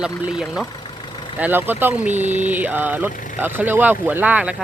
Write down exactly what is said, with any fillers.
ลำเลียงเนาะแต่เราก็ต้องมีรถเขาเรียกว่าหัวลากนะคะ